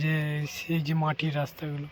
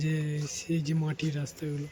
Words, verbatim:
যে এই যে মাটির রাস্তাগুলো